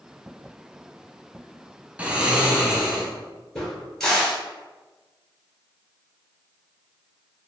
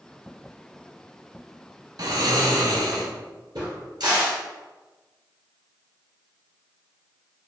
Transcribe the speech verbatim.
(no speech)